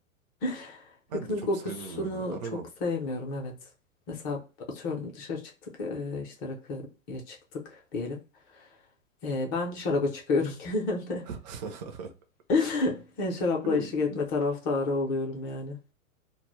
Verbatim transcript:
Ben de Köpük çok sevmiyorum öyle. kokusunu çok Aramam. sevmiyorum, evet. Mesela atıyorum dışarı çıktık, e, işte rakıya çıktık diyelim. E, ben şaraba çıkıyorum genelde. E, şarapla eşlik etme taraftarı oluyorum yani.